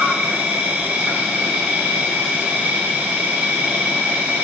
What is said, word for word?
(no speech)